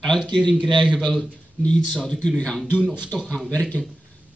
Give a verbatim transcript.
uitkering krijgen wel niet zouden kunnen gaan doen of toch gaan werken